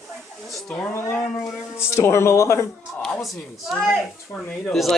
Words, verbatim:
Storm alarm or whatever? Storm alarm? Oh, I wasn't even assuming. Tornado.